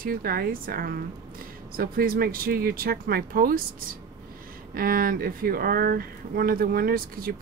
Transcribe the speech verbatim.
to you guys. Um, so please make sure you check my posts. And if you are one of the winners, could you